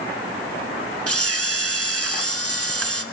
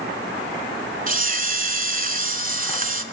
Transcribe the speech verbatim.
(no speech)